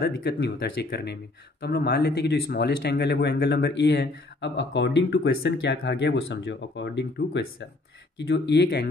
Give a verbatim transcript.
दिक्कत नहीं होता है चेक करने में। तो हम लोग मान लेते हैं कि जो स्मॉलेस्ट एंगल है वो एंगल नंबर ए है। अब अकॉर्डिंग टू क्वेश्चन क्या कहा गया वो समझो। अकॉर्डिंग टू क्वेश्चन कि जो एक एंगल